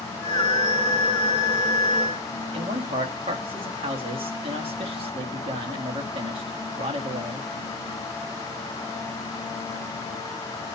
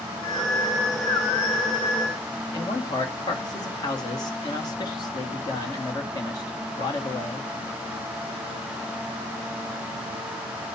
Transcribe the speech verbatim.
In one park, carcasses of houses, inauspiciously begun and never finished, rotted away.